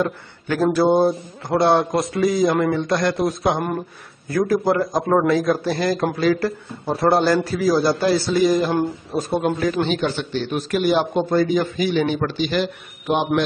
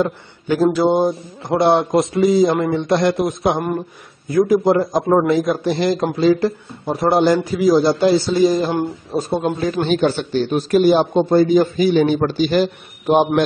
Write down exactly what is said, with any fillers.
लेकिन जो थोड़ा कॉस्टली हमें मिलता है तो उसका हम यूट्यूब पर अपलोड नहीं करते हैं कंप्लीट, और थोड़ा लेंथी भी हो जाता है, इसलिए हम उसको कंप्लीट नहीं कर सकते। तो उसके लिए आपको पीडीएफ ही लेनी पड़ती है। तो आप